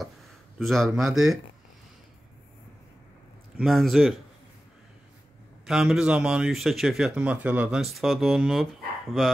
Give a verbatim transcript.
düzəlmədir. Mənzil təmiri zamanı yüksək keyfiyyətli materiallardan istifadə olunub və